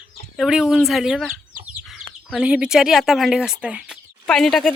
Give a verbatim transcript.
एवढी ऊन झाली आहे बा. आणि हे बिचारी आता भांडे घासत आहे. पाणी टाकत